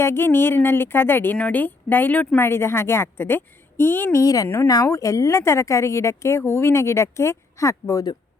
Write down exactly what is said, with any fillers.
ಹಾಗೆ ನೀರಿನಲ್ಲಿ ಕದಡಿ ನೋಡಿ ಡೈಲ್ಯೂಟ್ ಮಾಡಿದ ಹಾಗೆ ಆಗ್ತದೆ. ಈ ನೀರನ್ನು ನಾವು ಎಲ್ಲ ತರಕಾರಿ ಗಿಡಕ್ಕೆ, ಹೂವಿನ ಗಿಡಕ್ಕೆ ಹಾಕ್ಬೋದು.